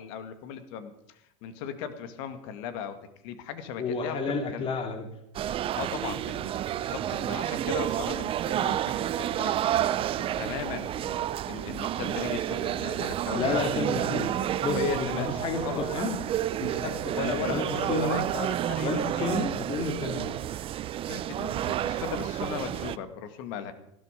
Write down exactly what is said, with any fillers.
او اللحوم اللي بتبقى من صوت الكلب بتبقى اسمها مكلبه او تكليب، حاجه شبه كده، ليها وحلال مكان اكلها كده. على فكره. اه طبعا في ناس بتربي الحمام عشان كده ومعروف تماما ان افضل تربيه لا لا، في بص هي تمام. مفيش حاجه تاخد فين ولا ولا انا شفت مسلوقه ولا ولا كده غير التانية. السنه السنه مسلوبه، الرسول ما قالها.